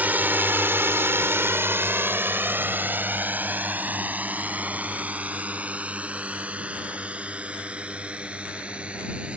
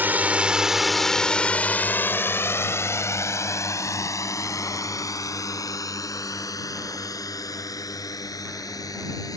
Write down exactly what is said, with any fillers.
(no speech)